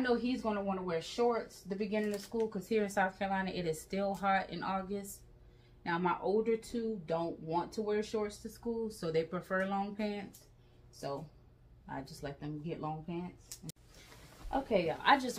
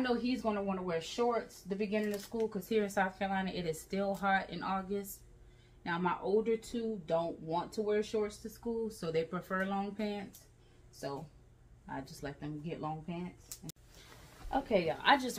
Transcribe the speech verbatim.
I know he's going to want to wear shorts the beginning of school because here in South Carolina, it is still hot in August. Now, my older two don't want to wear shorts to school, so they prefer long pants. So, I just let them get long pants. Okay, y'all, I just